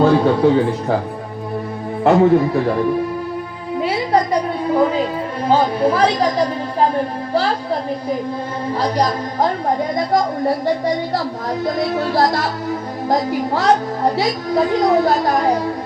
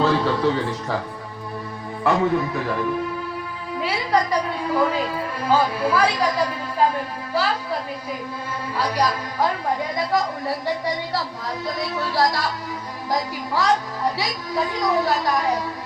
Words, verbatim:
हमारी कर्तव्य निष्ठा अब मुझे भीतर जाने दो। मेरी कर्तव्य निष्ठ होने और तुम्हारी कर्तव्य निष्ठा में विश्वास करने से आज्ञा और मर्यादा का उल्लंघन करने का मार्ग नहीं खुल जाता, बल्कि मार्ग अधिक कठिन हो जाता है।